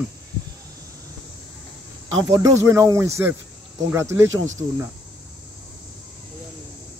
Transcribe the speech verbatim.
And for those who don't win self, congratulations to now.